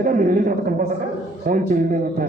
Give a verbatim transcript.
మీరు వెళ్ళిన తర్వాత కంపల్సరీగా ఫోన్ చేయండి.